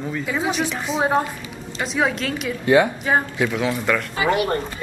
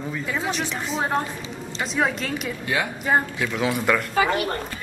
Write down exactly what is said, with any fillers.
Movie. Tenemos que pull it off. Así, like, yank it. ¿Ya? Ya. Ok, pues vamos a entrar. Aquí.